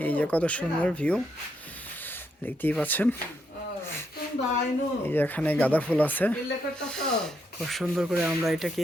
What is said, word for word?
এই যে কত সুন্দর ভিউ দেখতেই পাচ্ছেন। এই যে এখানে গাঁদা ফুল আছে, খুব সুন্দর করে আমরা এটাকে